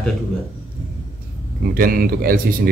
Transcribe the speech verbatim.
Ada dua. Kemudian untuk L C sendiri